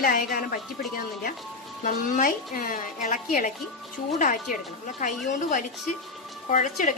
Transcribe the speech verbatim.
ആയ കാരണം പറ്റി പിടിക്കണമെന്നില്ല. നന്നായി ഇളക്കി ഇളക്കി ചൂടാക്കി എടുക്കണം. നമ്മൾ കൈ കൊണ്ട് വലിച്ച് കുഴച്ചെടുക്കണം.